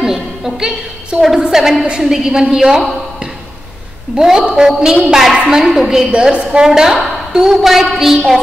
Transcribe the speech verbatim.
name. Okay. So what is the seventh question they given here? Both opening batsmen together scored a two by three of